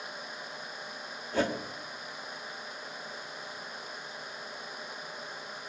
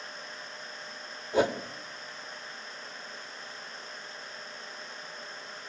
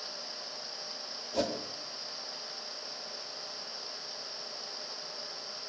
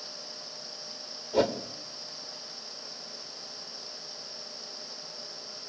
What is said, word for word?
(no speech)